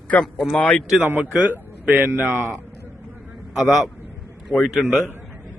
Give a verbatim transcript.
ഒന്നായിട്ട് നമുക്ക് പിന്നെ അതാ പോയിട്ടുണ്ട്.